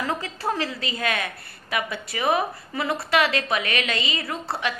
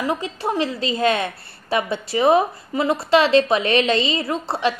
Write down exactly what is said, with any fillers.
ਸਾਨੂੰ ਕਿੱਥੋਂ ਮਿਲਦੀ ਹੈ? ਤਾਂ ਬੱਚਿਓ, ਮਨੁੱਖਤਾ ਦੇ ਭਲੇ ਲਈ ਰੁੱਖ ਅਤੇ